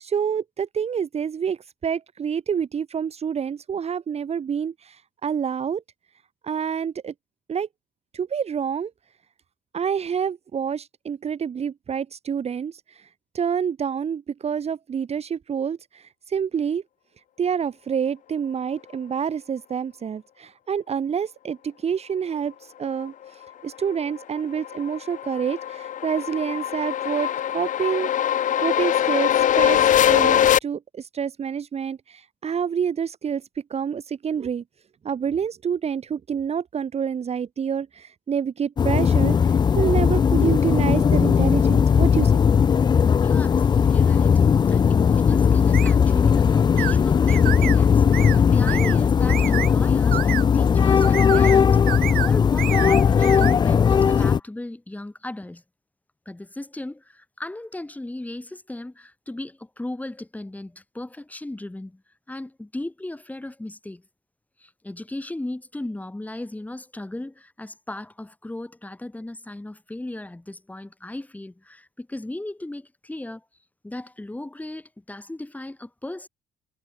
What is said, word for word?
So the thing is this, we expect creativity from students who have never been allowed. And uh, like, to be wrong, I have watched incredibly bright students turned down because of leadership roles. Simply, they are afraid they might embarrass themselves. And unless education helps uh, students and builds emotional courage, resilience, self-worth, coping, coping skills, stress, to stress management, every other skills become secondary. A brilliant student who cannot control anxiety or navigate pressure will never fully utilize their intelligence. What do you say? You're absolutely right. The individual skill is actually the foundation of intelligence. The idea is that employers and teachers and parents all want confident, adaptable young adults. But the system unintentionally raises them to be approval dependent, perfection driven, and deeply afraid of mistakes. Education needs to normalize, you know, struggle as part of growth rather than a sign of failure at this point, I feel, because we need to make it clear that low grade doesn't define a person.